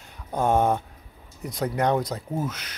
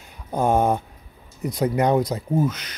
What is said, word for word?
Uh, it's like now it's like whoosh.